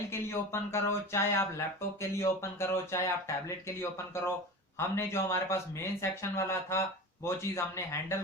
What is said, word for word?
के लिए ओपन करो, चाहे आप लैपटॉप के लिए ओपन करो, चाहे आप टैबलेट के लिए ओपन करो, हमने जो हमारे पास मेन सेक्शन वाला था वो चीज हमने हैंडल